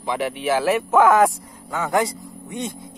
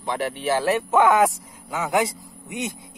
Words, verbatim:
pada dia lepas. Nah guys, wih